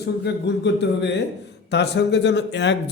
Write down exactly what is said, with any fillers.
সংখ্যা গুণ করতে হবে তার সঙ্গে যেন এক